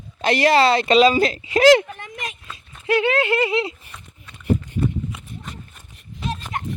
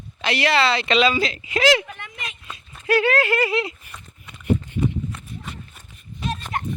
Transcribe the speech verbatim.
Ayay, kalami. Kalami.